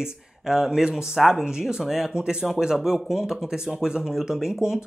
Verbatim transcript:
uh, mesmo sabem disso, né? Aconteceu uma coisa boa, eu conto, aconteceu uma coisa ruim, eu também conto.